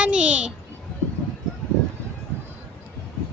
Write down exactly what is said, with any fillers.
nih.